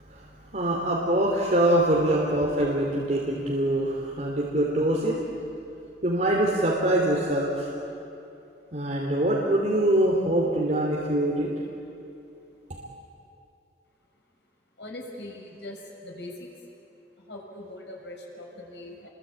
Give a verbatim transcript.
Uh, a box uh, would be a perfect way to dig into uh, liquid doses. You might be surprised yourself. And what would you hope to learn if you did? Honestly, just the basics: how to hold a brush properly,